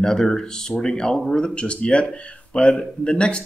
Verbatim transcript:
another sorting algorithm just yet, but in the next